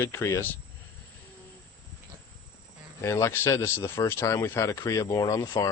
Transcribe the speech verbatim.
good crias. And like I said, this is the first time we've had a cria born on the farm.